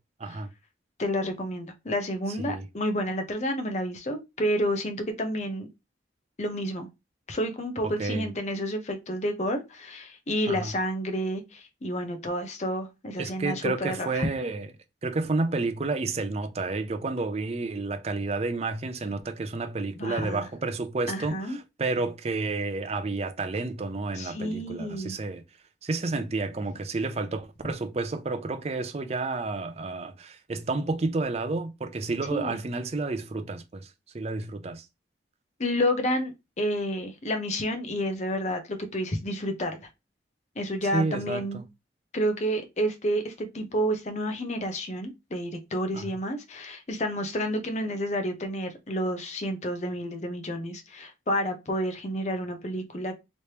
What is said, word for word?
Ajá. Te la recomiendo. La segunda, Sí. muy buena. La tercera no me la he visto, pero siento que también lo mismo. Soy como un poco Ok. exigente en esos efectos de gore y la Ajá. sangre y bueno, todo esto, esa Es escena que creo que súper roja. fue, creo que fue una película y se nota, ¿eh? Yo cuando vi la calidad de imagen se nota que es una película de bajo Ah, presupuesto, ajá, pero que había talento, ¿no? En la película. Así sí, se, sí se sentía como que sí le faltó presupuesto, pero creo que eso ya ah, está un poquito de lado porque sí lo, al sí. final sí la disfrutas, pues, sí la disfrutas. Logran eh, la misión y es de verdad lo que tú dices, disfrutarla. Eso ya Sí, exacto. también creo que este, este tipo o esta nueva generación de directores y Ah, demás están mostrando que no es necesario tener los cientos de miles de millones para poder generar una película